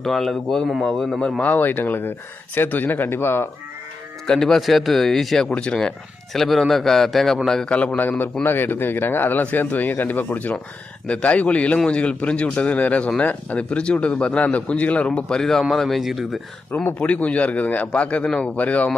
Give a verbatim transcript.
அல்லது கோதுமை மாவு இந்த மாதிரி மாவு ஐட்டங்களுக்கு சேர்த்து வச்சுன்னா கண்டிப்பாக கண்டிப்பாக சேர்த்து ஈஸியாக குடிச்சிருங்க. சில பேர் வந்து க தேங்காய் புண்ணாக்கு கடல புண்ணாக்கு இந்த மாதிரி புண்ணாக்கு எடுத்து வைக்கிறாங்க. அதெல்லாம் சேர்த்து வைங்க, கண்டிப்பாக குடிச்சிடும். இந்த தாய்க்கோழி இளங்குஞ்சிகள் பிரிஞ்சு விட்டது நிறையா சொன்னேன். அது பிரித்து விட்டது பார்த்தீங்கன்னா அந்த குஞ்சுகள்லாம் ரொம்ப பரிதாபமாக தான் மேய்ஞ்சிக்கிட்டு இருக்குது. ரொம்ப பொடி குஞ்சாக இருக்குதுங்க, பார்க்கறதுன்னு நமக்கு பரிதாபமாக